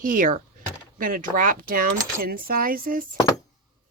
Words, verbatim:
here. I'm going to drop down pin sizes.